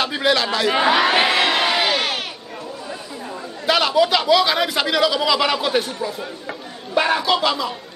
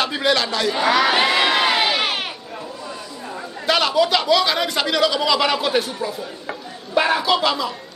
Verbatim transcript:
La Bible est là. Dans la bota, bon, quand même, ça vient de là, comment on va à côté sous profond. Barack Obama.